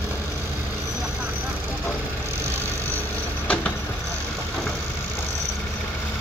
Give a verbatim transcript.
(no speech)